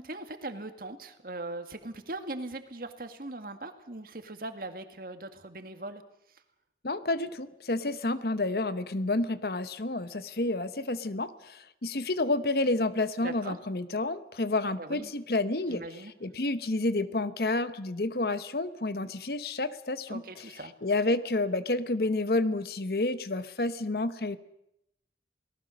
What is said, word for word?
En fait, elle me tente. Heu, c'est compliqué à organiser plusieurs stations dans un parc ou c'est faisable avec, heu, d'autres bénévoles? Non, pas du tout. C'est assez simple, hein, d'ailleurs, avec une bonne préparation, heu, ça se fait, heu, assez facilement. Il suffit de repérer les emplacements dans un D'accord. premier temps, prévoir un Bah, oui, petit planning j'imagine. et puis utiliser des pancartes ou des décorations pour identifier chaque station. OK, tout ça. Et avec, heu, bah, quelques bénévoles motivés, tu vas facilement créer